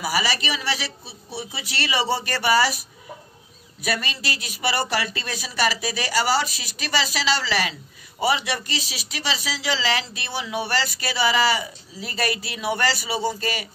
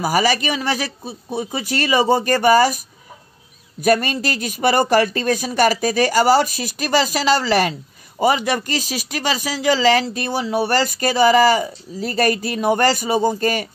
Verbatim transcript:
हालांकि उनमें से कुछ ही लोगों के पास जमीन थी जिस पर वो कल्टीवेशन करते थे, about sixty percent of land, और जबकि सिक्सटी परसेंट जो लैंड थी वो नोवेल्स के द्वारा ली गई थी, नोवेल्स लोगों के